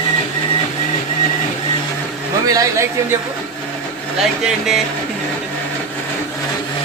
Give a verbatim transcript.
mummy like like చేయండి చెప్పు like చేయండి